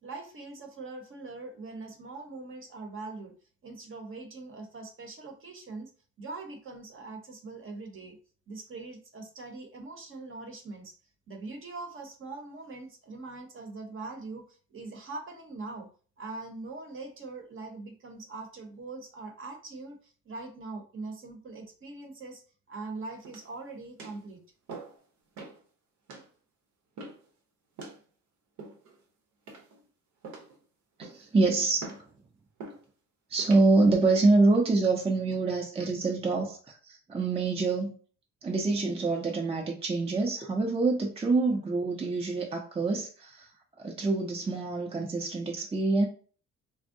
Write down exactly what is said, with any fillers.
Life feels a fuller, fuller when a small moments are valued. Instead of waiting uh, for special occasions, joy becomes accessible every day. This creates a steady emotional nourishment. The beauty of a small moments reminds us that value is happening now and no later life becomes after goals are achieved right now in a simple experiences and life is already complete. Yes. So, the personal growth is often viewed as a result of a major decisions or the dramatic changes. However, the true growth usually occurs uh, through the small, consistent experience